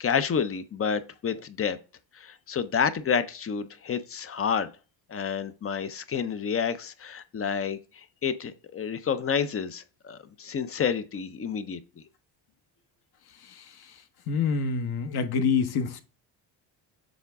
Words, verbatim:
casually but with depth. So that gratitude hits hard, and my skin reacts like it recognizes um, sincerity immediately. Hmm, agree. Since